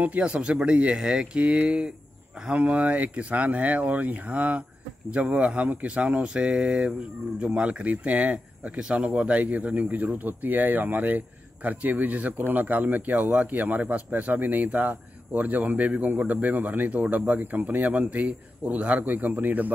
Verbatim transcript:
चुनौतियाँ सबसे बड़ी ये है कि हम एक किसान हैं और यहाँ जब हम किसानों से जो माल खरीदते हैं और किसानों को अदायगी करने की ज़रूरत होती है, हमारे खर्चे भी, जैसे कोरोना काल में क्या हुआ कि हमारे पास पैसा भी नहीं था और जब हम बेबी कॉर्न को डब्बे में भरनी तो वो डब्बा की कंपनियां बंद थी और उधार कोई कंपनी डब्बा